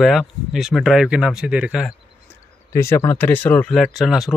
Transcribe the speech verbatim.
गया इसमें ड्राइव के नाम से दे रखा है। तो इससे अपना थ्रेसर और फ्लैट चलना शुरू